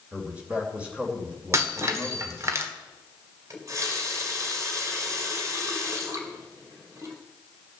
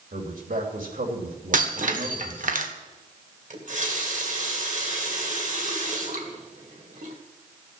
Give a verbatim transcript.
Herbert's back was covered with blood for another purpose.